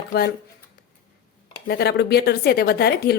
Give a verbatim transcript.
રાખવાનું, નકર આપણું બેટર છે તે વધારે ઢીલું